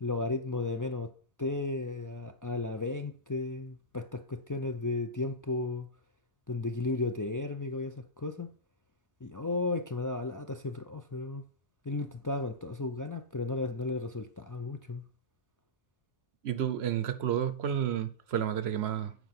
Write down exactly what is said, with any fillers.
logaritmo de menos t a, a la veinte para estas cuestiones de tiempo, donde equilibrio térmico y esas cosas. Y oh, es que me daba lata ese profe, ¿no? Él lo intentaba con todas sus ganas, pero no le, no le resultaba mucho. ¿Y tú en cálculo dos cuál fue la materia que más